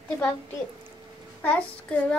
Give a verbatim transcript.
Det var det første